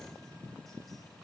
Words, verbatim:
(no speech)